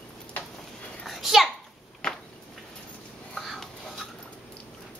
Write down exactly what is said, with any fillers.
像